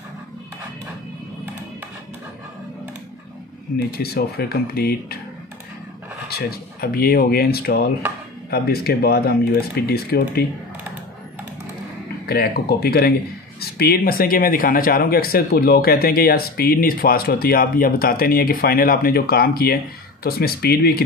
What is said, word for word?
नीचे software complete. अच्छा जी, अब ये हो गया इंस्टॉल। अब इसके बाद हम यूएसबी डिस्क की क्रैक को कॉपी करेंगे। स्पीड मसले कि मैं दिखाना चाह रहा हूँ कि अक्सर लोग कहते हैं कि यार स्पीड नहीं फास्ट होती, आप यह बताते नहीं है कि फ़ाइनल आपने जो काम किया है तो उसमें स्पीड भी